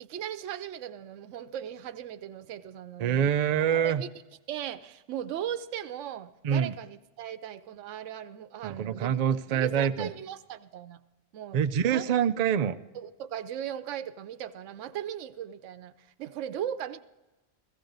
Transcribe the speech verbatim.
いきなりし始めたのはもう本当に初めての生徒さんなので、へ見てきて、もうどうしてもう誰かん。に伝えたいこの アールアール もあ、こ R のもで感動を伝えた13い回と。見ましたみたいな。もえ、う何じゅうさんかいも。とかじゅうよんかいとか見たからまた見に行くみたいな。で、これどうか見